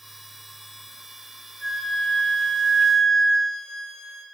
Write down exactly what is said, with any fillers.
(no speech)